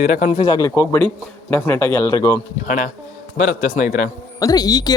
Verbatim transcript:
ಇದರ ಕನ್ಫ್ಯೂಸ್ ಆಗ್ಲಿಕ್ಕೆ ಹೋಗಬೇಡಿ, ಡೆಫಿನೆಟಾಗಿ ಎಲ್ರಿಗೂ ಹಣ ಬರುತ್ತೆ ಸ್ನೇಹಿತರೆ. ಅಂದರೆ ಈ